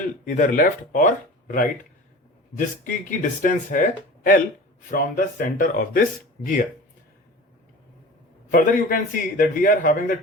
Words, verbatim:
इधर लेफ्ट और राइट, जिसकी की डिस्टेंस है L from the center of this gear. Further, you can see that we are having the